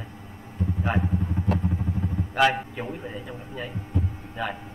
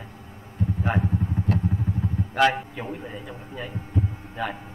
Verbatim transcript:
Rồi, rồi, chủ quyết phải để trong cặp nháy. Rồi.